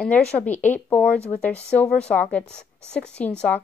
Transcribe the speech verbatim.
And there shall be eight boards with their silver sockets, sixteen sockets,